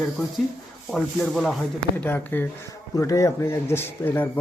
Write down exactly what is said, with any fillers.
বের করছি all player বলা হয় যেটা, এটাকে পুরোটাই আপনি অ্যাডজাস্ট প্লেয়ার